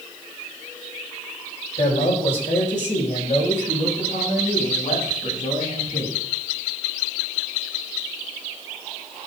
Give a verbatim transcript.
Their love was fair to see, and those who looked upon her kneeling wept for joy and pity.